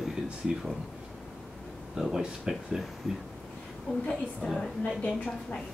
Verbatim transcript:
You can see from the white specks there. See? Oh, that is the uh, like dandruff like